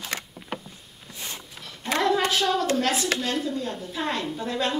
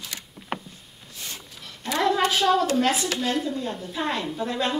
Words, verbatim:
And I'm not sure what the message meant to me at the time, but I went